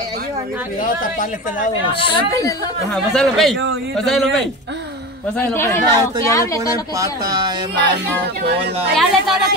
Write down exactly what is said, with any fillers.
Cuidado, taparle este lado. Ajá, pasalo, Pey. Pasalo, Pey. Pasalo, Pey. Esto ya le ponen pata, hermano, cola.